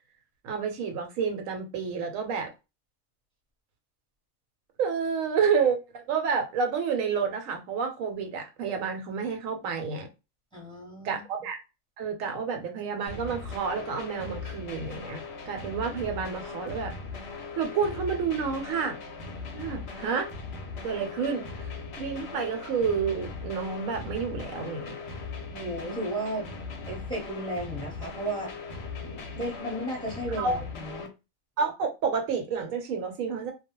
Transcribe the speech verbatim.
เอาไปฉีดวัคซีนประจำปี แล้วก็แบบ เออ แล้วก็แบบเราต้องอยู่ในรถอะค่ะ เพราะว่าโควิดอะ พยาบาลเขาไม่ให้เข้าไปไง อ๋กะว่าอ แบบ เออ กะว่าแบบเดี๋ยวพยาบาลก็มาเคาะ แล้วก็เอาแมวมาคืน อย่างเงี้ย กลายเป็นว่าพยาบาลมาเคาะ แล้วแบบ "รบกวนเข้ามาดูน้องค่ะ" แล้วแบบ "ฮะ เกิดอะไรขึ้น?" วิ่งเข้าไปก็คือน้องแบบไม่อยู่แล้ว อะไรอย่างเงี้ย โอ้โฮ ถือว่าเอฟเฟกต์รุนแรงอยู่นะคะ เพราะว่า ไม่ มันไม่น่าจะใช่เวเขา ลาเนาะ เขาปก ปกติหลังจากฉีดวัคซีนเขาจะ